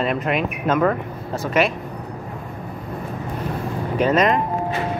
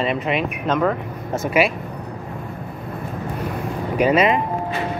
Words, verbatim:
And entering number, that's okay. Get in there.